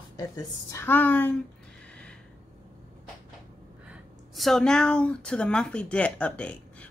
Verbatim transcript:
at this time. So now to the monthly debt update.